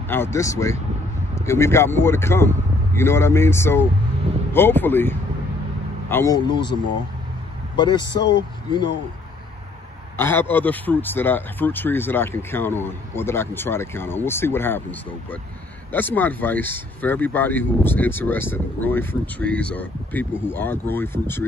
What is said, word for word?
out this way, and we've got more to come. You know what I mean? So hopefully I won't lose them all. But if so, you know, I have other fruits that I, fruit trees that I can count on, or that I can try to count on. We'll see what happens though. But that's my advice for everybody who's interested in growing fruit trees, or people who are growing fruit trees.